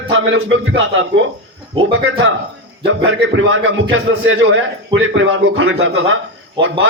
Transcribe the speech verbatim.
था, मैंने उस वक्त भी कहा था आपको, वो वक्त था जब घर के परिवार का मुख्य सदस्य जो है पूरे परिवार को खाना खिलाता था। और